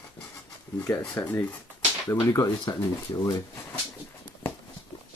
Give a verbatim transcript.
and get a technique. Then when you've got your technique, you'll win.